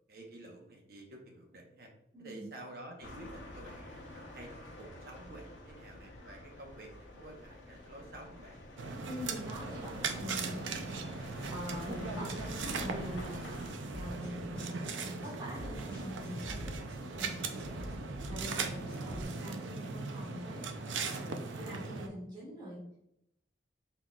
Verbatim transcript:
cái kỹ lưỡng này kia trước khi quyết định ha. Thế thì Ừm. sau đó thì quyết định của bạn thay đổi cuộc sống của bạn như thế nào nè? Và cái công việc, mối quan hệ nè, lối sống của bạn? Ừm, đó thì bạn ờ, một giai đoạn trong cuộc đời mình, ờ, mình vất vả như vậy mà mình mình làm cái văn phòng đó, làm cái giờ hành chính rồi